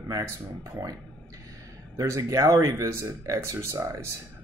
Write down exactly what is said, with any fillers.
maximum point. There's a gallery visit exercise.